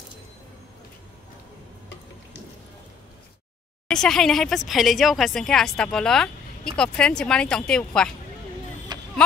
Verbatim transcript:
sẽ hay này hay bắt phải lấy dâu khá sừng cái asta bò lo, cái cọp friend chỉ mang đi tổng tiêu khỏe.